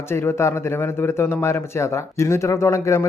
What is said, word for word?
March ഇരുപത്തി ആറിന് തിരുവനന്തപുരത്ത് നിന്നും ആരംഭിച്ച യാത്ര ഇരുന്നൂറ്ററുപതോളം കിലോമീറ്റർ